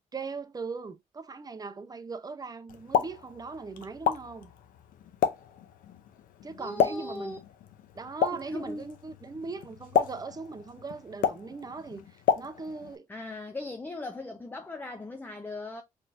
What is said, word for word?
Treo tường, có phải ngày nào cũng phải gỡ ra mới biết hôm đó là ngày mấy, đúng hông? Chứ còn nếu như mà mình đó, nếu như mình cứ cứ đánh miết, mình không có gỡ xuống, mình không có đụng đến nó thì nó cứ À, cái gì nếu là phải phải bóc nó ra thì mới xài được.